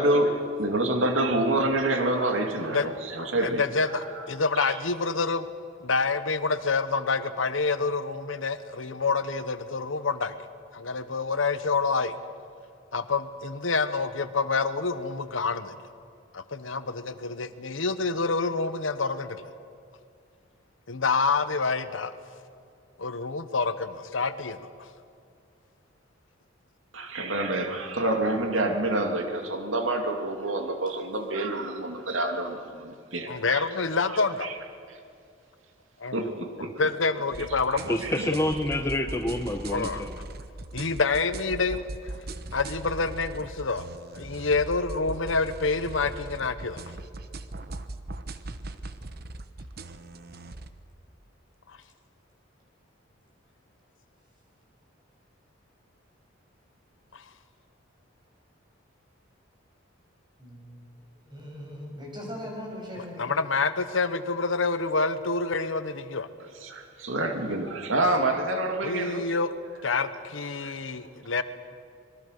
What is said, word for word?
നിങ്ങൾ സ്വന്തമായിട്ട് റൂം പറഞ്ഞിട്ട് ഞങ്ങളൊന്നും അറിയിച്ചില്ല. ഇത് നമ്മുടെ അജി ബ്രദറും ഡയമയും കൂടെ ചേർന്നുണ്ടാക്കി പഴയ ഏതൊരു റൂമിനെ റീമോഡൽ ചെയ്തെടുത്ത് ഒരു റൂം ഉണ്ടാക്കി. അങ്ങനെ ഇപ്പോൾ ഒരാഴ്ചയോളമായി. അപ്പം ഇന്ന് ഞാൻ നോക്കിയപ്പോൾ വേറെ ഒരു റൂം കാണുന്നില്ല. അപ്പം ഞാൻ പതുക്കെ കരുതി, ജീവിതത്തിൽ ഇതുവരെ ഒരു റൂം ഞാൻ തുറന്നിട്ടില്ല. ഇന്ന് ആദ്യമായിട്ടാണ് ഒരു റൂം തുറക്കുന്നത്, സ്റ്റാർട്ട് ചെയ്യുന്നത്. എത്ര റൂമിന്റെ അഡ്മിനാണ് സ്വന്തമായിട്ട് റൂം വന്നപ്പോ സ്വന്തം പേര് വേറൊന്നും ഇല്ലാത്തോണ്ടോ നോക്കിയപ്പോ അവിടെ ഈ ഡയമയുടെയും അജി ബ്രദറിനെയും കുറിച്ചതോ ഈ ഏതോ ഒരു റൂമിനെ അവര് പേര് മാറ്റി ഇങ്ങനെ ആക്കിയതാണ്. നമ്മുടെ മാറ്റച്ചാൻ വിക്ടർ ബ്രദറെ ഒരു വേൾഡ് ടൂർ കഴിഞ്ഞ് വന്നിരിക്കുക. ടർക്കി,